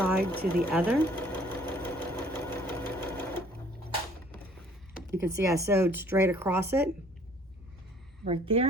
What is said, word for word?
side to the other. You can see I sewed straight across it right there.